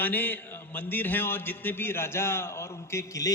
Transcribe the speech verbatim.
पुराने मंदिर हैं और जितने भी राजा और उनके किले